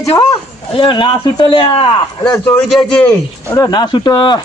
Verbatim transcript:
જો અલે ના છૂટો લ્યા અલે ચોરી જાય છે અલે ના છૂટો